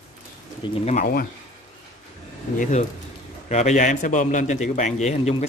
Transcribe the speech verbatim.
Chị nhìn cái mẫu à, dễ thương. Rồi bây giờ em sẽ bơm lên cho anh chị các bạn dễ hình dung cái